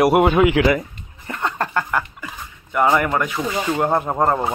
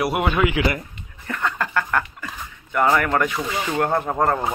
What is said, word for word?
Đâu có thôi cái đấy. Chả này mà đã chụp chụp har safara